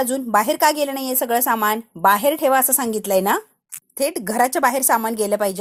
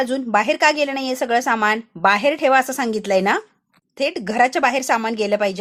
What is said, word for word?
अजून बाहेर का गेलं नाहीये सगळं सामान? बाहेर ठेवा असं सांगितलंय ना, थेट घराच्या बाहेर सामान गेलं पाहिजे.